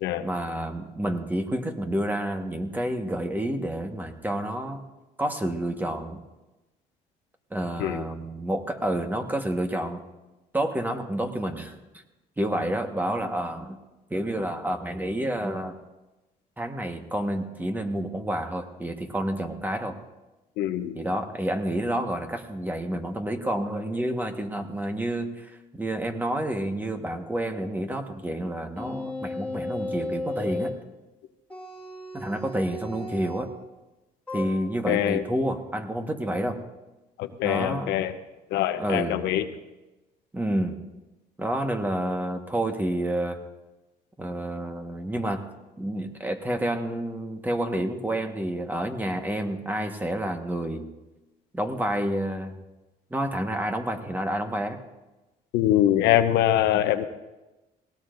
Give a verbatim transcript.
Yeah. mà mình chỉ khuyến khích mình đưa ra những cái gợi ý để mà cho nó có sự lựa chọn, ờ, Ừ. một cái ừ nó có sự lựa chọn tốt cho nó mà không tốt cho mình, kiểu vậy đó. Bảo là ờ, kiểu như là ờ, mẹ nghĩ ờ, tháng này con nên chỉ nên mua một món quà thôi, vậy thì con nên chọn một cái thôi. Ừ. Vậy đó thì anh nghĩ đó gọi là cách dạy mềm mỏng tâm lý con thôi. Như mà trường hợp mà như như em nói thì như bạn của em thì em nghĩ đó thuộc dạng là nó mẹ muốn mẹ nó nuông chiều kiểu có tiền á, nó thằng nó có tiền xong nuông chiều á, thì như vậy thì Ok. thua, anh cũng không thích như vậy đâu. Ok. Ok. Đó. Rồi em đồng Ừ. ý. Ừ. Đó nên là thôi thì ờ, ờ, nhưng mà theo theo anh, theo quan điểm của em thì ở nhà em ai sẽ là người đóng vai, ờ, nói thẳng ra ai đóng vai thì nó ai đóng vai á. Ừ, em ờ, em